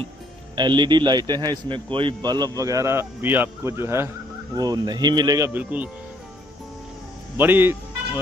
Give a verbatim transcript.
LED लाइटें हैं, इसमें कोई बल्ब वगैरह भी आपको जो है वो नहीं मिलेगा। बिल्कुल बड़ी